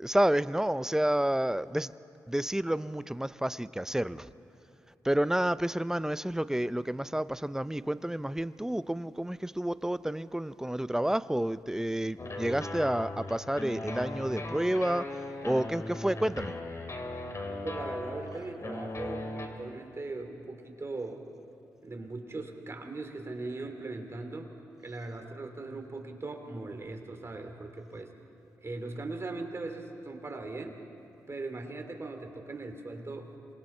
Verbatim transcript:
¿sabes, no? O sea, des- decirlo es mucho más fácil que hacerlo. Pero nada, pues hermano, eso es lo que, lo que me ha estado pasando a mí. Cuéntame más bien tú, ¿cómo, cómo es que estuvo todo también con, con tu trabajo? Te- eh, ¿llegaste a, a pasar el, el año de prueba? ¿O qué, qué fue? Cuéntame. Pues la verdad, ahorita en mi trabajo actualmente un poquito de muchos cambios que están ido implementando, que la verdad se resulta ser un poquito molesto, ¿sabes? Porque pues eh, los cambios obviamente a veces son para bien, pero imagínate cuando te tocan el sueldo